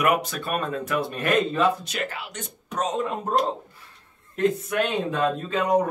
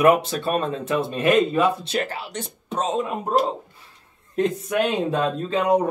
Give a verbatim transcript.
drops a comment and tells me, hey, you have to check out this program, bro. He's saying that you can already